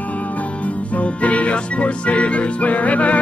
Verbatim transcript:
So pity us poor sailors wherever